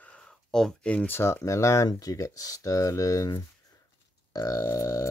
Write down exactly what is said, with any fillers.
of Inter Milan. You get Sterling, uh,